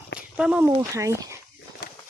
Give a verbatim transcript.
Pamamuhay.